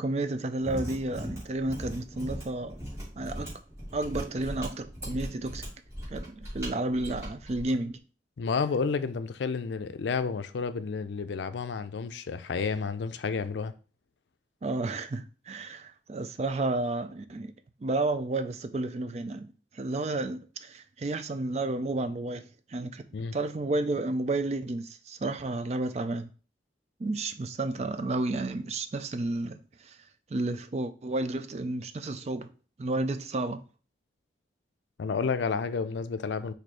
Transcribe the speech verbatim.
الكوميونتي بتاعت اللعبة دي يعني تقريبا كانت متصنفة يعني أك- أكبر تقريبا أو أكتر كوميونتي توكسيك في العالم الع- في الجيمنج. ما بقول لك، انت متخيل ان لعبة مشهورة بال- اللي بيلعبوها ما عندهمش حياة، ما عندهمش حاجة يعملوها. اه الصراحة يعني بلعبها على الموبايل بس كل فين وفين يعني اللي هو هي أحسن لعبة موب على الموبايل يعني كنت مم. تعرف موبايل موبايل ليجنز الصراحة لعبة تعبانة مش مستمتع أوي يعني مش نفس ال- اللي في وايلد دريفت مش نفس الصعوبة الوايلد دريفت صعبة. انا اقول لك على حاجة بمناسبة العاب